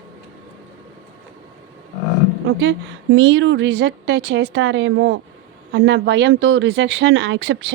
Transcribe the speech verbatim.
Okay. మీరు reject చేస్తారేమో అన్న భయంతో రిజెక్షన్ యాక్సెప్ట్